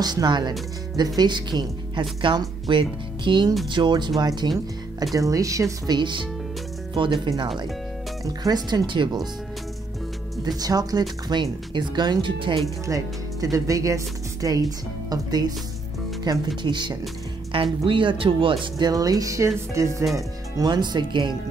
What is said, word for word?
Island, the Fish King has come with King George Whiting, a delicious fish for the finale, and Kristen Tibbles, the Chocolate Queen, is going to take it to the biggest stage of this competition, and we are to watch delicious dessert once again.